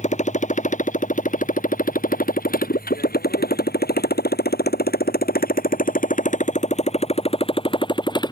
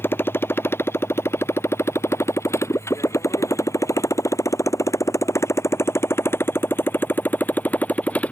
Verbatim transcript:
(no speech)